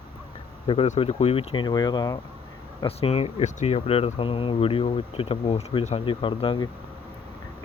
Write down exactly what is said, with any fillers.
ਜੇਕਰ ਇਸ ਵਿੱਚ ਕੋਈ ਵੀ ਚੇਂਜ ਹੋਇਆ ਤਾਂ ਅਸੀਂ ਇਸ ਦੀ ਅਪਡੇਟ ਤੁਹਾਨੂੰ ਵੀਡੀਓ ਵਿੱਚ ਜਾਂ ਪੋਸਟ ਵਿੱਚ ਸਾਂਝੀ ਕਰ ਦਾਂਗੇ।